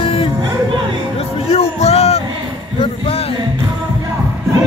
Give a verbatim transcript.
This for you, bro. Everybody.